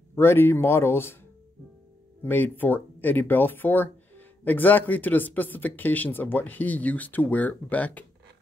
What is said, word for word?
ready models made for Eddie Belfour exactly to the specifications of what he used to wear back